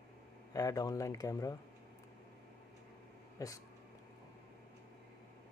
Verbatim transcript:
Add online camera.